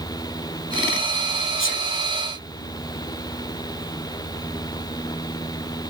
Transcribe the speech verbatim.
(no speech)